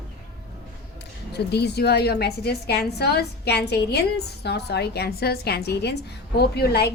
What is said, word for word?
So these are your messages, Cancers, Cancerians. No, sorry, Cancers, Cancerians. Hope you like